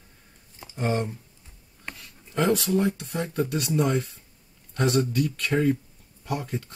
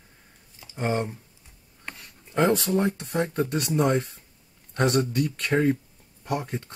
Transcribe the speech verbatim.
Um, I also like the fact that this knife has a deep carry pocket